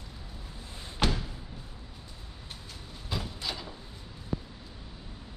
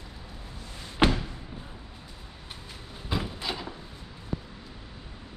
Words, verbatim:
(no speech)